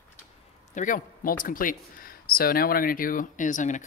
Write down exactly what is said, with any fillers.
There we go, mold's complete. So now what I'm gonna do is I'm gonna